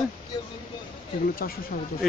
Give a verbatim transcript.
এগুলো চারশো সাড়ে